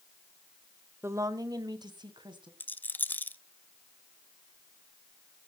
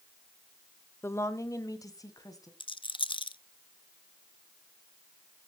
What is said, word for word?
The longing in me to see Christy.